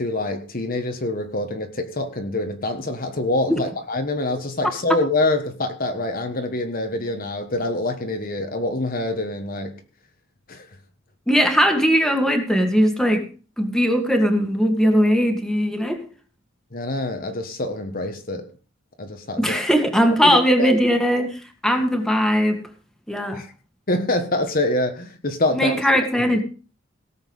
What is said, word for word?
to like teenagers who were recording a TikTok and doing a dance, and I had to walk like behind them, and I was just like so aware of the fact that right, I'm gonna be in their video now. Did I look like an idiot? And what was my hair doing? Like, Yeah, how do you avoid this? You just like be awkward and walk the other way, do you, you know? yeah, no, I just sort of embraced it. I just had to. I'm part of your video. I'm the vibe. Yeah. That's it. Yeah, just start Main dancing. character energy.